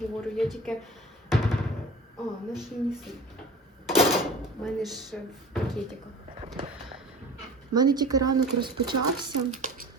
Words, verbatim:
говорю, я тільки... А, наші несли. У мене ж в пакетиках. У мене тільки ранок розпочався.